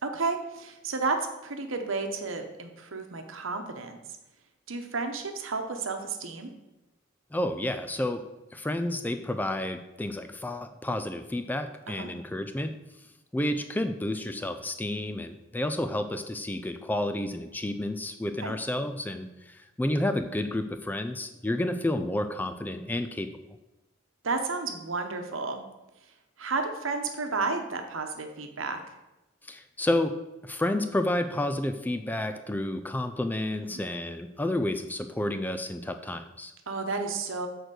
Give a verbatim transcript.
Okay, so that's a pretty good way to improve my confidence. Do friendships help with self esteem? Oh, yeah. So friends, they provide things like fo- positive feedback Uh and huh. encouragement, which could boost your self esteem. And they also help us to see good qualities and achievements within Okay. ourselves. And when you have a good group of friends, you're going to feel more confident and capable. That sounds wonderful. How do friends provide that positive feedback? So, friends provide positive feedback through compliments Mhm. and other ways of supporting us in tough times. Oh, that is so